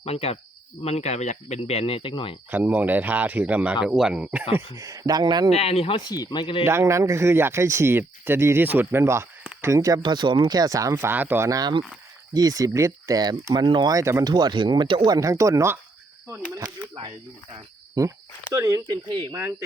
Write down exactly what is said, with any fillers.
มันกับมันก็อยากเป็นแบนเนี่ยจักหน่อยคันมองได้ท่าถือน้ำหมักจะอ้วนดังนั้นแต่อันนี้เขาฉีดมันก็เลยดังนั้นก็คืออยากให้ฉีดจะดีที่สุดมันบอกถึงจะผสมแค่สามฝาต่อน้ำยี่สิบลิตรแต่มันน้อยแต่มันทั่วถึงมันจะอ้วนทั้งต้นเนาะต้นมันยุดไหลอยู่อาจารย์ต้นนี้มันเป็นเพลงมาก